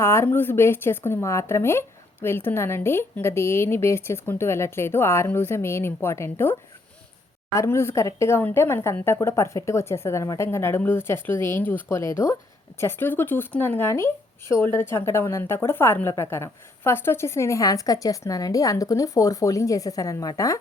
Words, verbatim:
Arm loose base చేసుకుని మాత్రమే వెళ్తున్నానండి. ఇంకా దేన్ని బేస్ చేసుకుంటూ వెళ్ళట్లేదు. Arm లూజే main important. Arm loose కరెక్ట్గా ఉంటే మనకు అంతా కూడా పర్ఫెక్ట్గా వచ్చేస్తుంది అనమాట. ఇంకా నడుము లూజ్, చెస్ట్ లూజ్ ఏం చూసుకోలేదు. చెస్ట్ లూజ్ కూడా చూసుకున్నాను కానీ షోల్డర్ చంకడం అంతా కూడా ఫార్ములా ప్రకారం. ఫస్ట్ వచ్చేసి నేను హ్యాండ్స్ కట్ చేస్తున్నానండి. అందుకని ఫోర్ ఫోల్డింగ్ చేసేసాను అనమాట.